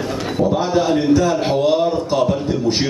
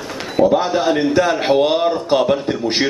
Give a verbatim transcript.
وبعد أن انتهى الحوار قابلت المشير